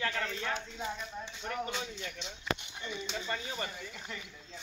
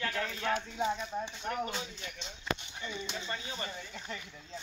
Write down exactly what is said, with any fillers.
क्या कर लिया सी लागत है तो पानी बस